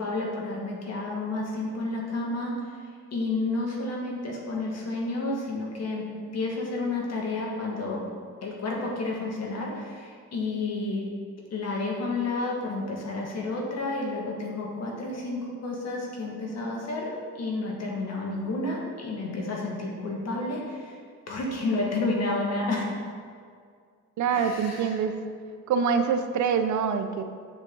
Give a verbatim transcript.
por me quedado más tiempo en la cama y no solamente es con el sueño, sino que empiezo a hacer una tarea cuando el cuerpo quiere funcionar y la dejo a un lado por empezar a hacer otra y luego tengo cuatro y cinco cosas que he empezado a hacer y no he terminado ninguna y me empiezo a sentir culpable porque no he terminado nada. Claro, te entiendo, es como ese estrés, ¿no? De que